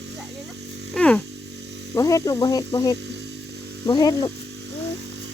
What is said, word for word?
อืมบ่เฮ็ดลูกบ่เฮ็ดบ่เฮ็ดบ่เฮ็ดลูก